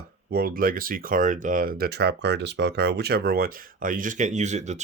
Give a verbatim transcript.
World Legacy card, uh, the trap card, the spell card, whichever one. Uh, you just can't use it to